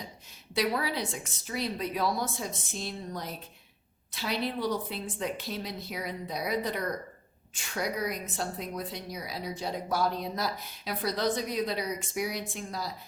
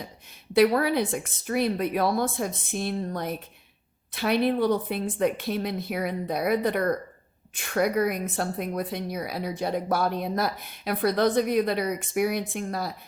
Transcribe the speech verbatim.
they weren't as extreme, but you almost have seen like tiny little things that came in here and there that are triggering something within your energetic body. And that, and for those of you that are experiencing that,